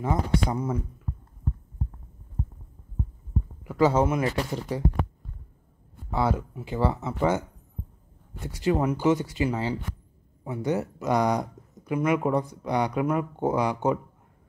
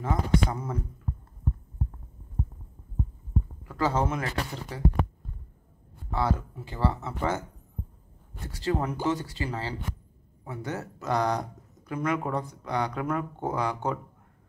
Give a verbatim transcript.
நான் சம்மன். டோட்டலாக how many letters இருக்குது? ஆறு. ஓகேவா? அப்போ sixty one two sixty nine வந்து criminal code of criminal code